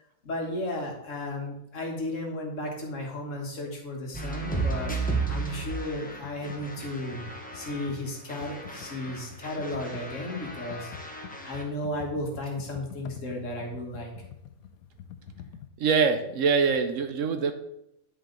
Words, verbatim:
But yeah, um, I didn't went back to my home and search for the song, but I'm sure I need to see his cat his catalog again because I know I will find some things there that I will like. Yeah, yeah, yeah. You you would def-